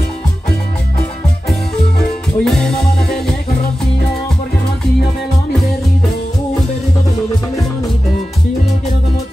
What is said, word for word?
Oye, mamá, no peleé con Rocío, porque Rocío pelón y perrito, un perrito peludo y bonito, y yo no quiero como